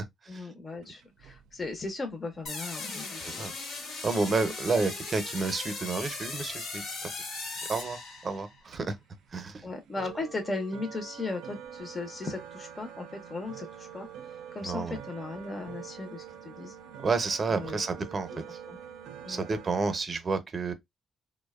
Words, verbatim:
Mmh, ouais, tu c'est c'est sûr, faut pas faire de mal, hein, mmh mh. C'est ça. Ah bon, même là, il y a quelqu'un qui m'insulte dans la rue, je fais: «Oui monsieur, oui, tout à fait. Au revoir, au revoir». Ouais, bah, après tu as tu as une limite aussi, heu, toi tu ça si ça te touche pas, en fait, faut vraiment que ça te touche pas. Comme ça, en Non, fait, ouais. tu en as rien à à cirer de ce qu'ils te disent. Ouais, c'est ça, après Heu, ça dépend, en c'est fait. important. Ça Ouais. dépend si je vois que